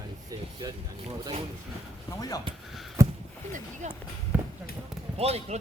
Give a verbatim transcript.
뭐, 나 이거 안 보여. 근데 네가 보안이 그렇